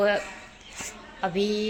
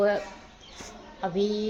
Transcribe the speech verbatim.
अभी